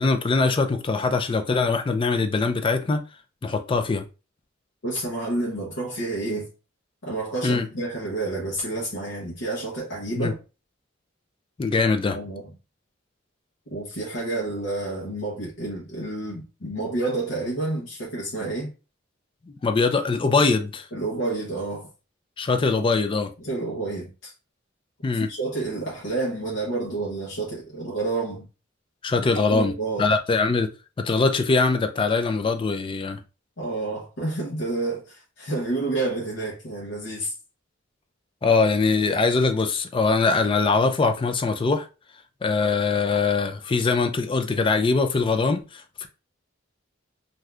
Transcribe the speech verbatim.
انا قلت لنا اي شويه مقترحات عشان لو كده لو احنا بنعمل البلان بتاعتنا نحطها فيها. بص يا معلم، بتروح فيها ايه؟ انا ما رحتش قبل امم. كده، خلي بالك، بس اللي اسمع يعني فيها شاطئ عجيبه. امم. جامد ده. آه، وفي حاجه ال- المبي... ال- المبيضه تقريبا، مش فاكر اسمها ايه. مبيض الابيض. الأبيض، اه. شاطئ الابيض اه. شاطئ الأبيض. وفي امم. شاطئ الأحلام ولا برضه، ولا شاطئ الغرام؟ شاطئ بتاع ليلى الغرام، لا مراد. لا بتعمل ما تغلطش فيه يا عم، ده بتاع ليلى مراد و اه. ده بيقولوا جامد هناك، يعني لذيذ. اه يعني عايز اقول لك بص، اه انا انا اللي اعرفه في مرسى مطروح، آه في زي ما انت قلت كده عجيبه، وفي الغرام.